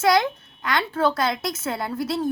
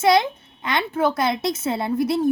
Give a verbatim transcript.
cell and prokaryotic cell, and within